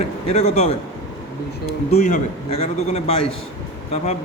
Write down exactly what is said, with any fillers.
এটা কত হবে দুই হবে এগারো দোকানে বাইশ তারপর